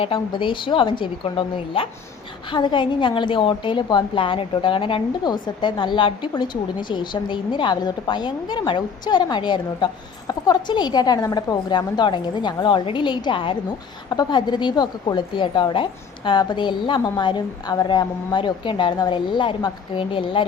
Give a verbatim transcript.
ഏട്ടൻ ഉപദേശിച്ചു, അവൻ ചെവിക്കൊണ്ടൊന്നുമില്ല. അത് കഴിഞ്ഞ് ഞങ്ങളിത് ഓട്ടോയിൽ പോകാൻ പ്ലാൻ ഇട്ടു കേട്ടോ. കാരണം രണ്ട് ദിവസത്തെ നല്ല അടിപൊളി ചൂടിന് ശേഷം ഇന്ന് രാവിലെ തൊട്ട് ഭയങ്കര മഴ, ഉച്ച വരെ മഴയായിരുന്നു കേട്ടോ. അപ്പോൾ കുറച്ച് ലേറ്റായിട്ടാണ് നമ്മുടെ പ്രോഗ്രാമും തുടങ്ങിയത്. ഞങ്ങൾ ഓൾറെഡി ലേറ്റ് ആയിരുന്നു. അപ്പോൾ ഭദ്രദീപമൊക്കെ കൊളുത്തി കേട്ടോ അവിടെ. അപ്പോൾ ഇത് എല്ലാ അമ്മമാരും അവരുടെ അമ്മമാരും ഒക്കെ ഉണ്ടായിരുന്നു. അവരെല്ലാവരും മക്കൾക്ക് വേണ്ടി എല്ലാവരും